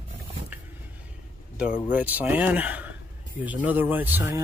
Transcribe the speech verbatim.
The red cyan. Here's another red cyan.